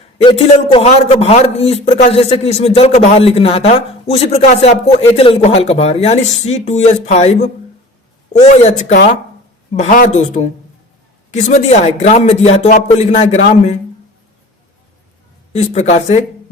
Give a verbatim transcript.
ethyl alcohol का भार इस प्रकार, जैसे कि इसमें जल का भार लिखना था उसी प्रकार से आपको एथिल अल्कोहल का भार यानी सी to H five O H का भार दोस्तों किसमें दिया है, ग्राम में दिया है, तो आपको लिखना है ग्राम में, इस प्रकार से